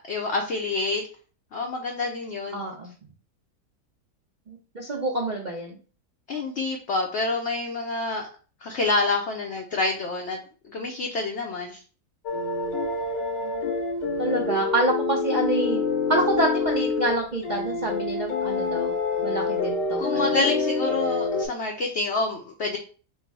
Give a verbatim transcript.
Yung affiliate? Oo, maganda din yun. Oo. Nasubukan mo na ba 'yan? Hindi pa, pero may mga kakilala ko na nag-try doon at kumikita din naman. Talaga? Akala ko kasi ano, eh, akala ko dati maliit nga lang kita dun, sabi nila ano daw, malaki din daw Kung ngayon. magaling siguro sa marketing, oo, puwede